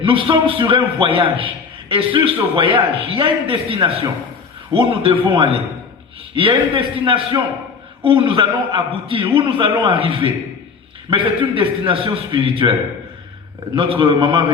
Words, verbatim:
Nous sommes sur un voyage. Et sur ce voyage, il y a une destination où nous devons aller. Il y a une destination où nous allons aboutir, où nous allons arriver. Mais c'est une destination spirituelle. Notre maman